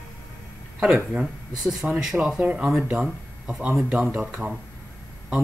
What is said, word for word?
Hello everyone, this is financial author Amit Dan of amit dan dot com.